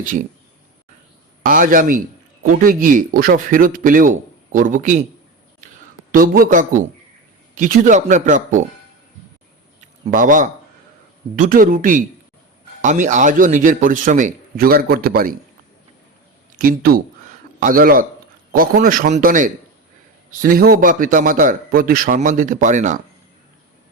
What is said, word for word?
আজ আমি কোর্টে গিয়ে ওসব ফেরত পেলেও করব কি? তবুও কাকু, কিছু তো আপনার প্রাপ্য। বাবা, দুটো রুটি আমি আজও নিজের পরিশ্রমে জোগাড় করতে পারি, কিন্তু আদালত কখনো সন্তানের স্নেহ বা পিতামাতার প্রতি সম্মান দিতে পারে না।